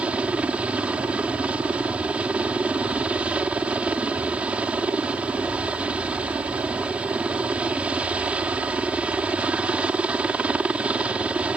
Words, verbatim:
(no speech)